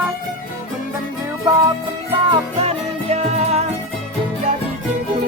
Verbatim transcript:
คุณบันวิวบอกคำตอบสัญญา